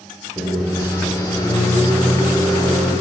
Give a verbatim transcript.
(no speech)